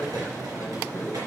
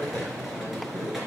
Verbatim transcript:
(no speech)